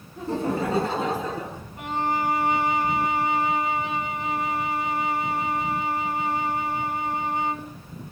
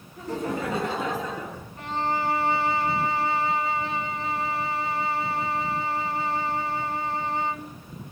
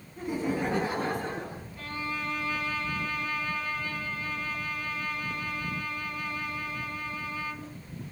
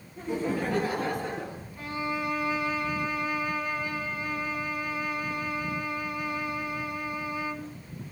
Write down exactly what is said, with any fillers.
(no speech)